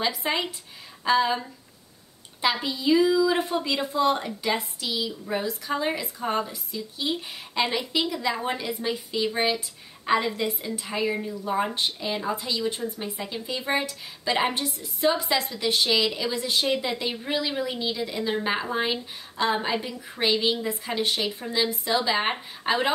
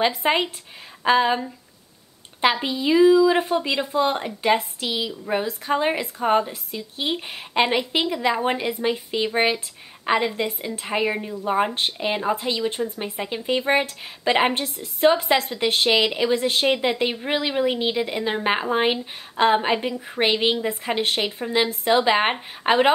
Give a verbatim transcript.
website. Um, that beautiful, beautiful dusty rose color is called Suki, and I think that one is my favorite out of this entire new launch, and I'll tell you which one's my second favorite, but I'm just so obsessed with this shade. It was a shade that they really, really needed in their matte line. Um, I've been craving this kind of shade from them so bad. I would